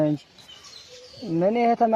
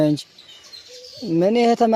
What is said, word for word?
እንጂ ምን ይሄ